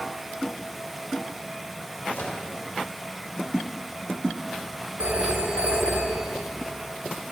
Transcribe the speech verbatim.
(no speech)